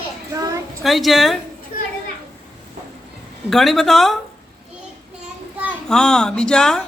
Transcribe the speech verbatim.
કઈ છે ઘણી બતાવો. હા બીજા